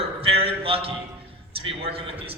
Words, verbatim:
We're very lucky to be working with these